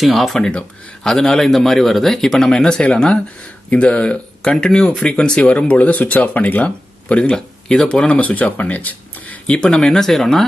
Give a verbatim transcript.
Of பண்ணிட்டோம். அதனால இந்த மாதிரி வருது. இப்போ நம்ம என்ன செய்யலாம்னா இந்த கண்டினியூ ஃப்ரீக்வன்சி வரும்பொழுது சுவிட்ச் ஆஃப் பண்ணிக்கலாம். புரியுதுங்களா? இதை போல நம்ம சுவிட்ச் ஆஃப் பண்ணியாச்சு. இப்போ நம்ம என்ன செய்யறோம்னா